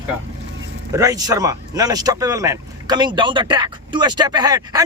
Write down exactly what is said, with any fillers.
Rohit Sharma, non-stoppable man, coming down the track, two step ahead and